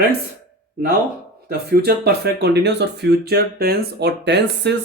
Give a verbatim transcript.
Friends, now the future perfect continuous or future tense or tenses